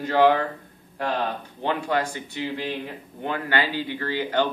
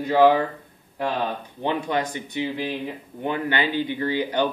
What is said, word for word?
jar, uh, one plastic tubing, one ninety degree elbow